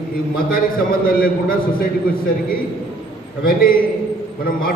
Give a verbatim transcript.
ఈ మతానికి సంబంధం లేకుండా సొసైటీకి వచ్చేసరికి అవన్నీ మనం